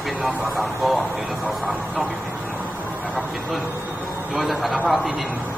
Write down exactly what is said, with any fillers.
เป็นนสสามกหรือนสสามต้องเป็นที่ดินนะครับเป็นต้นโดยสถานภาพที่ดิน